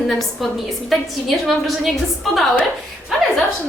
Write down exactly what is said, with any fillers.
spodni. Jest mi tak dziwnie, że mam wrażenie, jakby spadały, ale zawsze